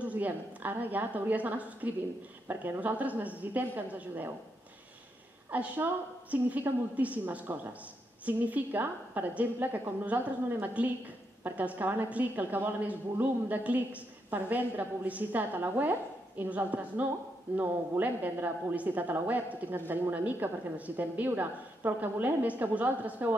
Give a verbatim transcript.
us diem, ara ja t'hauries d'anar subscrivint, perquè nosaltres necessitem que ens ajudeu. Això significa moltíssimes coses. Significa, per exemple, que com nosaltres no anem a clic, perquè els que van a clic el que volen és volum de clics per vendre publicitat a la web, i nosaltres no, no volem vendre publicitat a la web, tot i que en tenim una mica perquè necessitem viure, però el que volem és que vosaltres feu